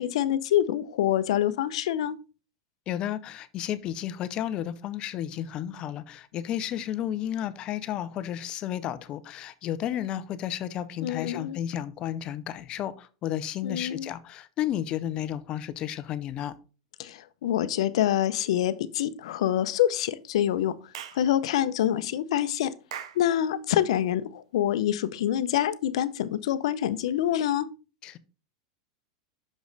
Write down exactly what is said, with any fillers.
推荐的记录或交流方式呢？有的一些笔记和交流的方式已经很好了，也可以试试录音啊、拍照啊，或者是思维导图。有的人呢会在社交平台上分嗯享观展感受，获得新的视嗯，角。那你觉得哪种方式最适合你呢？我觉得写笔记和速写最有用，回头看总有新发现。那策展人或艺术评论家一般怎么做观展记录呢？